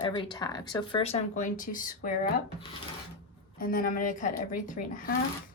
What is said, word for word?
every tag. So first I'm going to square up, and then I'm going to cut every three and a half.